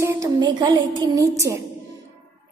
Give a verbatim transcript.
છે તો મેઘાલયથી નીચે